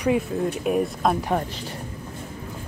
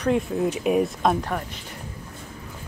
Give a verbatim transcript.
Free food is untouched.